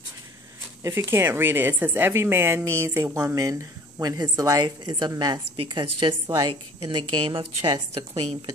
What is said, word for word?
If you can't read it, it says, every man needs a woman when his life is a mess, because just like in the game of chess, the queen